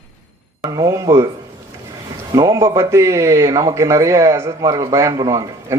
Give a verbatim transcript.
நோன்பு நோன்பை பற்றி நமக்கு நிறைய அசத்மார்கள் பயான் பண்ணுவாங்க.